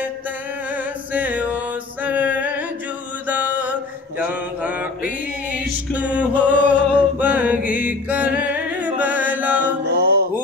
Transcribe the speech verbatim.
से ओ सर जुदा जहाँ इश्क हो बगी कर